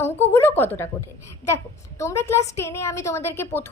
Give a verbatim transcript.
অঙ্কগুলো কতটা কঠিন। দেখো তোমরা ক্লাস টেনে আমি তোমাদেরকে প্রথম